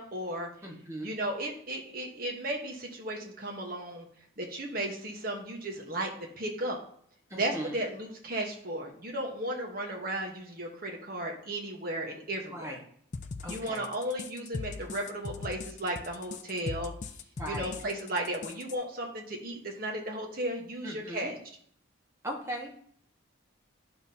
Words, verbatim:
or you know it, it it it may be situations come along that you may see something you just like to pick up. That's what Mhm. that loose cash for. You don't want to run around using your credit card anywhere and everywhere. Right. You want Okay. to only use them at the reputable places like the hotel, you know, Right. places like that. When you want something to eat that's not at the hotel, use your Mhm. cash. Okay.